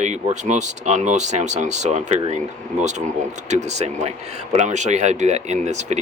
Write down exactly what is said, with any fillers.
It works most on most Samsungs, so I'm figuring most of them will do the same way. But I'm going to show you how to do that in this video.